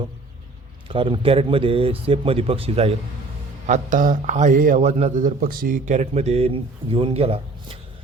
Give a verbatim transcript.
कारण कॅरेटमध्ये सेफमध्ये पक्षी जाईल. आत्ता हा हे या वजनाचा जर पक्षी कॅरेटमध्ये घेऊन गेला